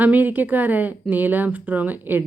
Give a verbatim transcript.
അമേരിക്കക്കാരായ Neil Armstrong, Ed